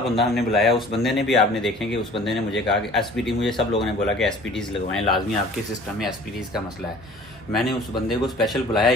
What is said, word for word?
बंदा हमने बुलाया, उस बंदे ने भी आपने देखेंगे, उस बंदे ने मुझे कहा कि एसपीटी, मुझे सब लोगों ने बोला कि एसपीटीज लगवाएं, लाजमी आपके सिस्टम में एसपीटीज का मसला है। मैंने उस बंदे को स्पेशल बुलाया